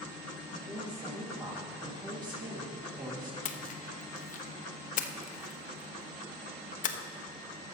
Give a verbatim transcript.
forty-seven o'clock, the whole school reports